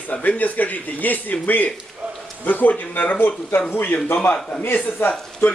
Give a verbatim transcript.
Вы мне скажите, если мы выходим на работу, торгуем до марта месяца, то